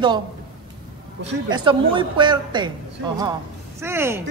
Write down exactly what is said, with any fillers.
Posible. Eso es muy fuerte. Sí. Ajá. Sí.